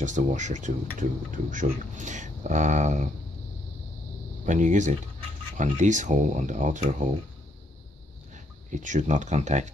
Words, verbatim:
just the washer to, to, to show you. Uh, when you use it on this hole, on the outer hole, it should not contact